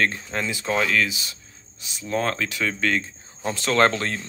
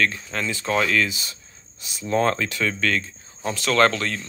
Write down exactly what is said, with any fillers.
big, and this guy is slightly too big. I'm still able to